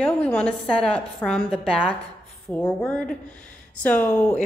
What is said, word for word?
We want to set up from the back forward. So if